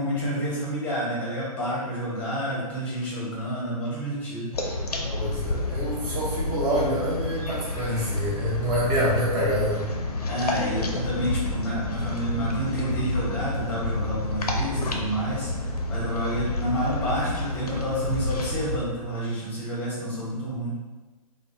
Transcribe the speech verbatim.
Realmente um evento familiar, né? A galera para pra jogar, tanta gente jogando, é mó divertido. Pois é, eu só fico lá olhando e participando em si, não é minha, minha pegada. Ah, eu também, tipo, na, na família do Marquinhos tentei jogar, tentava jogar algumas vezes e tudo mais, mas eu, na maior parte do tempo eu tava só observando, a gente não se jogar, senão sou muito ruim.